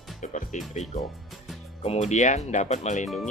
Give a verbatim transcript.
seperti triko. Kemudian dapat melindungi